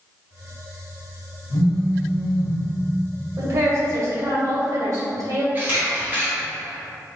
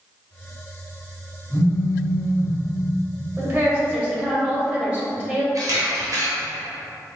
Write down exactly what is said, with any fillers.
With a pair of scissors, you cut off all the feathers from the tail.